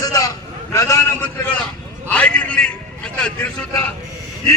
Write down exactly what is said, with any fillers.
ಪ್ರಧಾನಮಂತ್ರಿಗಳ ಆಗಿರ್ಲಿ ಅಂತ ತಿಳಿಸುತ್ತಾ